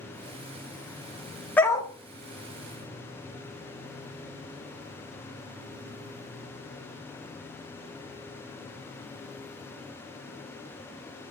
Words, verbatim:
(no speech)